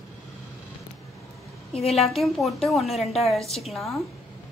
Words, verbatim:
இது எல்லாத்தையும் போட்டு ஒன்று ரெண்டாக அரைச்சிக்கலாம்.